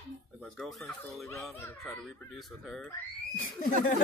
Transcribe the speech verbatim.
Like my girlfriend's fully raw. I'm gonna try to reproduce with her.